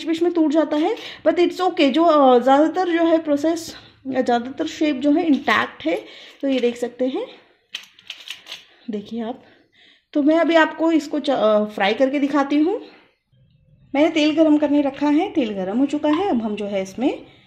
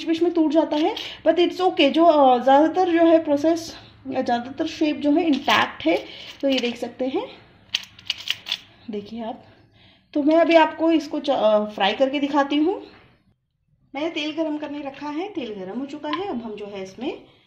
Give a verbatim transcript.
बीच में टूट जाता है, बट इट्स ओके। जो ज़्यादातर जो है प्रोसेस या ज़्यादातर शेप जो है इंटैक्ट है। तो ये देख सकते हैं, देखिए आप। तो मैं अभी आपको इसको फ्राई करके दिखाती हूँ। मैंने तेल गरम करने रखा है, तेल गरम हो चुका है। अब हम जो है इसमें